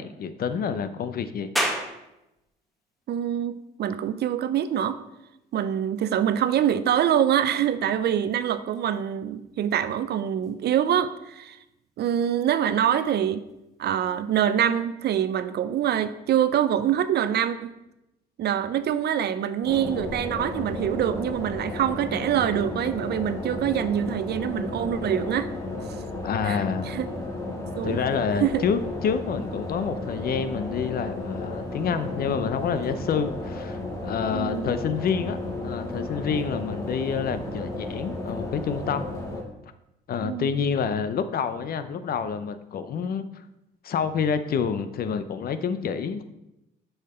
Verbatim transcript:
dự tính là làm công việc gì? Ừm, mình cũng chưa có biết nữa. Mình thực sự mình không dám nghĩ tới luôn á, tại vì năng lực của mình hiện tại vẫn còn yếu á. Ừm, nếu mà nói thì, ờ, N năm thì mình cũng, ơ, chưa có vững hết N năm. N nói chung á là mình nghe người ta nói thì mình hiểu được nhưng mà mình lại không có trả lời được ấy, bởi vì mình chưa có dành nhiều thời gian để mình ôn luyện á. À, thực ra là trước trước mình cũng có một thời gian mình đi làm ờ, tiếng Anh nhưng mà mình không có làm gia sư. Ờ, thời sinh viên á, ờ, thời sinh viên là mình đi ờ, làm trợ giảng ở một cái trung tâm. Ờ, tuy nhiên là lúc đầu á nha, lúc đầu là mình cũng sau khi ra trường thì mình cũng lấy chứng chỉ,